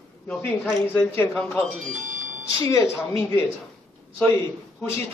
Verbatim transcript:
有病看医生，健康靠自己。气越长，命越长，所以呼吸。